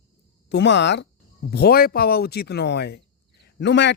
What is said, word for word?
তোমার ভয় পাওয়া উচিত নয়। No matter